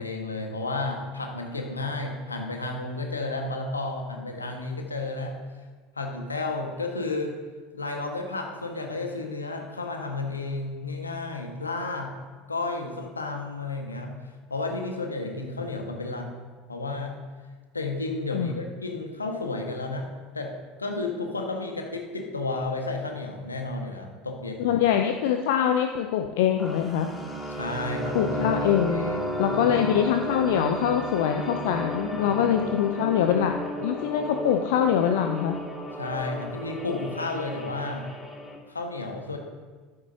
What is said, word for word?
เองเลยเพราะว่าผักมันเก็บง่ายหันไปทางนู้นก็เจอแล้วมะละกอหันไปทางนี้ก็เจอแล้วผักบุ้งแต้วก็คือรายล้อมด้วยผักส่วนใหญ่ก็จะซื้อเนื้อเข้ามาทำกันเองง่ายๆลาบก้อยส้มตำอะไรอย่างเงี้ยเพราะว่าที่นี่ส่วนใหญ่กินข้าวเหนียวกันเป็นหลักเพราะว่าแต่กินเดี๋ยวนี้ก็กินข้าวสวยกันแล้วนะแต่ก็คือทุกคนต้องมีกระติกติดตัวเอาไว้ใส่ข้าวเหนียวแน่นอนเลยครับตกเย็นส่วนใหญ่นี่คือข้าวนี่คือปลูกเองถูกไหมคะใช่ปลูกข้าวเองเราก็เลยมีทั้งข้าวเหนียวข้าวสวยข้าวสารเราก็เลยกินข้าวเหนียวเป็นหลักแล้วที่นั่นเขาปลูกข้าวเหนียวเป็นหลักคะใช่ที่นี่ปลูกข้าวเลยว่าข้าวเหนียวส่วน